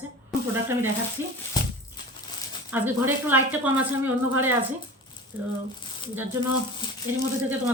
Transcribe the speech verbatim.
Product আমি দেখাচ্ছি। আজকে ঘরে একটু লাইটটা কম আছে, আমি অন্য ঘরে আছি, তো যার জন্য এর মধ্যে থেকে তোমার